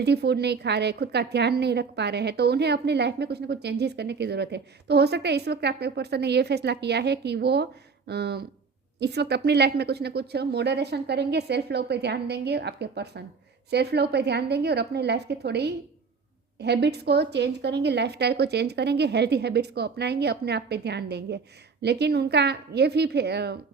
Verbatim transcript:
Healthy food नहीं खा रहे, खुद का ध्यान नहीं रख पा रहे हैं, तो उन्हें अपनी लाइफ में कुछ ना कुछ चेंजेस करने की ज़रूरत है। तो हो सकता है इस वक्त आपके पर्सन ने ये फैसला किया है कि वो आ, इस वक्त अपनी लाइफ में कुछ ना कुछ मॉडरेशन करेंगे, सेल्फ लव पे ध्यान देंगे। आपके पर्सन सेल्फ लव पे ध्यान देंगे और अपने लाइफ के थोड़ी हैबिट्स को चेंज करेंगे, लाइफस्टाइल को चेंज करेंगे, हेल्थी हैबिट्स को अपनाएंगे, अपने आप पे ध्यान देंगे। लेकिन उनका ये भी